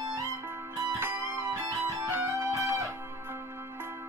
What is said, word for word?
(no speech)